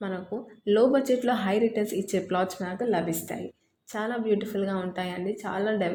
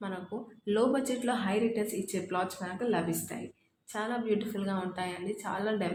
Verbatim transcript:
మనకు లో బడ్జెట్లో హై రిటర్న్స్ ఇచ్చే ప్లాట్స్ మనకు లభిస్తాయి. చాలా బ్యూటిఫుల్గా ఉంటాయండి. చాలా డెవ